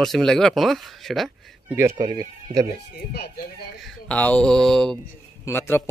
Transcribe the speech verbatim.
SIM लगे आप beer करेंगे देवे आ मात्र